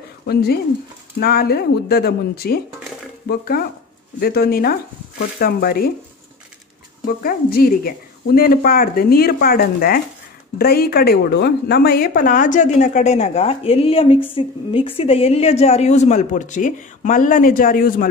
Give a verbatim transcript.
ಒಂಜಿ ನಾಲ್ ಉದ್ದದ ಮುಂಚಿ ಬೊಕ್ಕ ದೆತೊಂದಿನ ಕೊತ್ತಂಬರಿ ಬೊಕ್ಕ ಜೀರಿಗೆ ಉಂದೇನು ಪಾಡ್ದು ನೀರು ಪಾಡಂದೆ ಡ್ರೈ ಕಡೆ ಉಡು ನಮ್ಮ ಏಪಲ ಆಜ ದಿನ ಕಡೆನಾಗ ಎಲ್ಲಿಯ ಮಿಕ್ಸಿ ಮಿಕ್ಸಿದ ಎಲ್ಲಿಯ ಜಾರ್ ಯೂಸ್ ಮಲ್ಪೊರ್ಚಿ ಮಲ್ಲನೆ ಜಾರ್ ಯೂಸ್ ಮಲ್